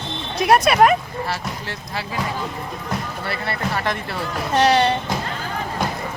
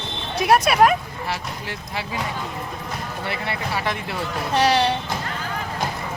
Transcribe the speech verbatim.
ঠিক আছে এবার থাকলে থাকবে নাকি তোমার এখানে একটা কাঁটা দিতে হতো হ্যাঁ